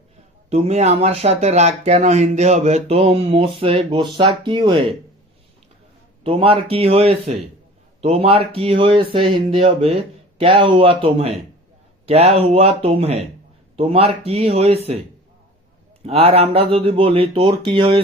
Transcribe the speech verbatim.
তুমি আমার সাথে রাগ কেন? হিন্দি হবে তুম মুঝসে গুस्सा क्यों है? তোমার কি হয়েছে? তোমার কি হয়েছে হিন্দি হবে क्या हुआ तुम्हें? क्या हुआ तुम्हें? তোমার কি হয়েছে। আর আমরা যদি বলি তোর কি হয়েছে